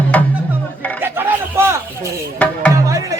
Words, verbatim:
வயிறுல